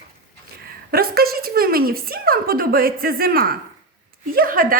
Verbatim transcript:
Розкажіть ви мені, всім вам подобається зима? Я гадаю,